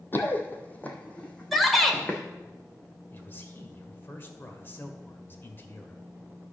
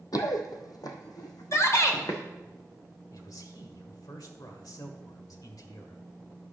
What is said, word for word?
Stop it! It was he who first brought silkworms into Europe.